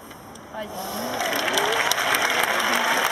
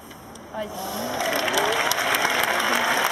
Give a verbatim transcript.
Ay.